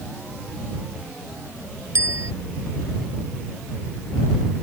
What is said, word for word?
(no speech)